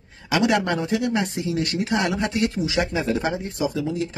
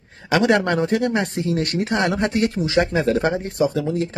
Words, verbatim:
اما در مناطق مسیحی نشینی تا الان حتی یک موشک نزده، فقط یک ساختمون یک